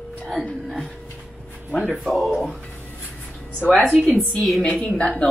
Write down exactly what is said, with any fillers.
Done. Wonderful. So as you can see, making nut milk